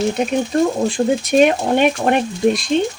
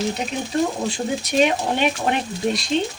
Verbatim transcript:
এটা কিন্তু ওষুধের চেয়ে অনেক অনেক বেশি